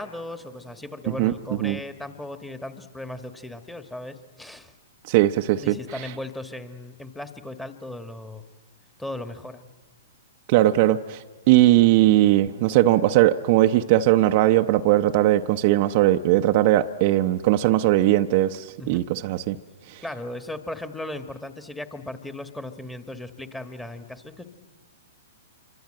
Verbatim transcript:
o cosas así, porque bueno, uh-huh, el cobre uh-huh. tampoco tiene tantos problemas de oxidación, ¿sabes? Sí, sí, sí. Y sí. si están envueltos en, en plástico y tal, todo lo, todo lo mejora. Claro, claro. Y no sé, cómo hacer, como dijiste, hacer una radio para poder tratar de conseguir más sobre, de tratar de eh, conocer más sobrevivientes uh-huh. y cosas así. Claro, eso, por ejemplo, lo importante sería compartir los conocimientos. Yo explicar, mira, en caso de que